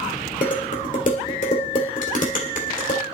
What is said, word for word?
(no speech)